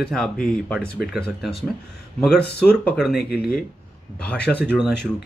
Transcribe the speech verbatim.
आप भी पार्टिसिपेट कर सकते हैं उसमें। मगर सुर पकड़ने के लिए भाषा से जुड़ना शुरू